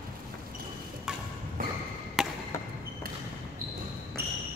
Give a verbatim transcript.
(no speech)